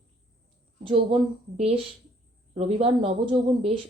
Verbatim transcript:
যৌবন বেশ, রবিবার নবযৌবন বেশ